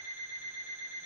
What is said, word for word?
(no speech)